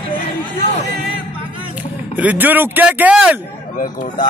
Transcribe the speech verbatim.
रिज्जू रुक के खेल।